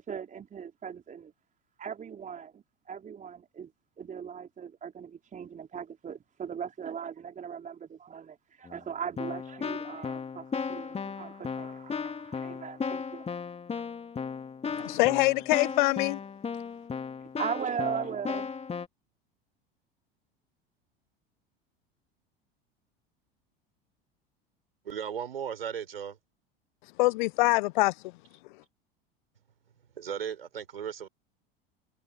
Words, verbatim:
should enter his presence, and everyone, everyone is, their lives are, are going to be changed and impacted for, for the rest of their lives, and they're going to remember this moment. And so I bless you, um, Amen. Thank you. Say hey to Kay for me. I will, I will. We got one more. Is that it, y'all? Supposed to be five, Apostle. Is that it? I think Clarissa.